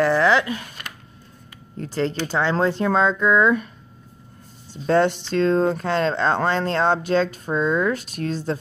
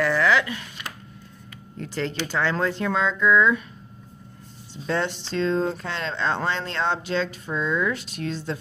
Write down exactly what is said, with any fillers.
You take your time with your marker. It's best to kind of outline the object first. Use the